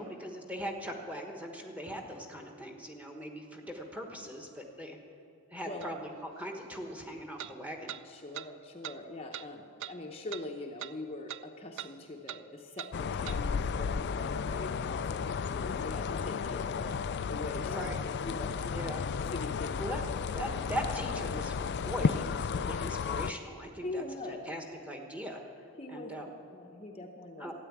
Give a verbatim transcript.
because if they had chuck wagons, I'm sure they had those kind of things, you know, maybe for different purposes, but they had Well, probably all kinds of tools hanging off the wagon. sure, sure, yeah, um, I mean, surely, you know, we were accustomed to the the separate families where, you know, big house pictures, we had to take care of the way Right. sometimes we went to Yeah. cities and Well, that that that teacher was boy, he was really inspirational. I think he that's a was. fantastic idea, He and, was, um, yeah, he definitely uh was.